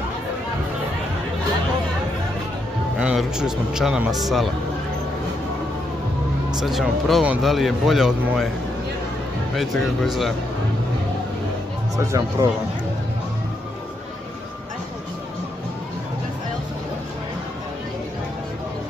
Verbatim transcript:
Evo, naručili smo čana masala. Sad ćemo probati da li je bolja od moje. Vidite kako izgleda. Sad ćemo probati.